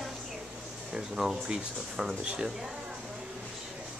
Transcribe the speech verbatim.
Here's an old piece of the front of the ship.